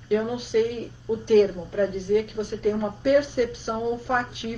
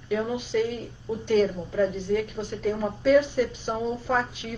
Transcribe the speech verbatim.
eu não sei o termo para dizer que você tem uma percepção olfativa